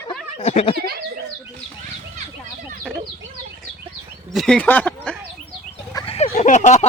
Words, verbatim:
Jika